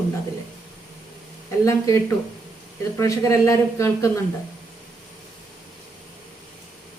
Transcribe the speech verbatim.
ഉണ്ട് അതിൽ. എല്ലാം കേട്ടു, ഇത് പ്രേക്ഷകരെല്ലാവരും കേൾക്കുന്നുണ്ട്.